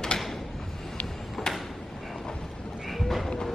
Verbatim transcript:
(no speech)